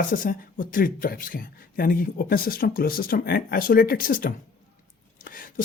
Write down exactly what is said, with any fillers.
Classes हैं वो three types के हैं, यानी कि open system, close system and isolated system. तो